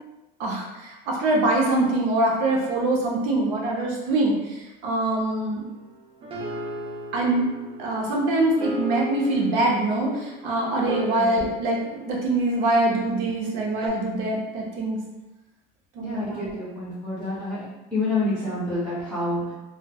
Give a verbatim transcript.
uh, after I buy something or after I follow something what others doing, um, and uh, sometimes it make me feel bad, no? Uh, are why like the thing is why I do this, like why I do that, that things. तो Yeah, I get your point for that. I even have an example that how